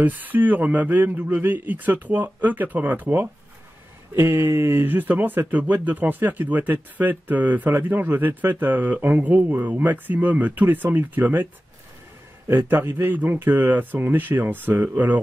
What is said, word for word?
sur ma B M W X trois E quatre-vingt-trois. Et justement, cette boîte de transfert qui doit être faite, euh, enfin la vidange doit être faite euh, en gros euh, au maximum tous les cent mille kilomètres, est arrivée donc euh, à son échéance. Alors